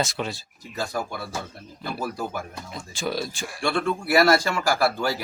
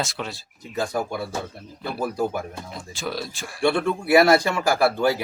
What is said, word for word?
চাষ করেছে, জিজ্ঞাসাও করার দরকার নেই, কেউ বলতেও পারবে না আমাদের। যতটুকু জ্ঞান আছে আমার কাকার দোয়ায়